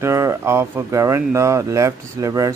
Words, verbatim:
of Guerrero left syllabus